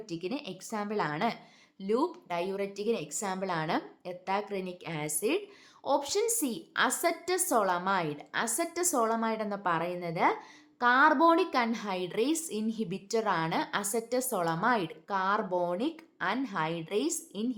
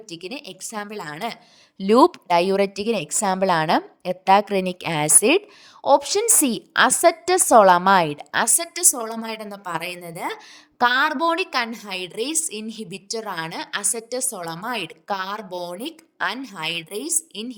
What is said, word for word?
ഡയയൂററ്റിക്കിന് example ആണ്. Loop ഡയയൂററ്റിക്കിന് example ആണ് എത്താക്രിനിക് acid. Option C acetazolamide. Acetazolamide എന്ന് പറയുന്നത് കാർബോണിക് അൺഹൈഡ്രേസ് ഇൻഹിബിറ്റർ ആണ്. Acetazolamide carbonic anhydrase inhibitor